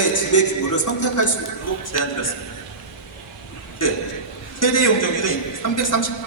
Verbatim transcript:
지배기구를 선택할 수 있도록 제한드렸습니다. 네, 최대 용적률은 삼백삼십